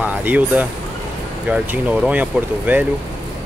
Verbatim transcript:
Marilda, Jardim Noronha, Porto Velho.